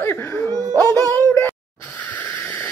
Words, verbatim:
Oh no!